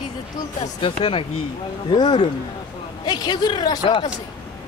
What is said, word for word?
কি যে তুলতাছে নাকি এই খেজুরের রস আছে